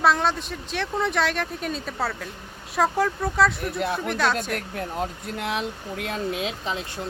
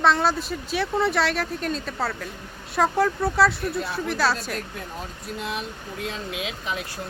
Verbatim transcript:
বাংলাদেশের যে কোনো জায়গা থেকে নিতে পারবেন, সকল প্রকার সুযোগ সুবিধা আছে। দেখবেন অরিজিনাল কোরিয়ান নেট কালেকশন।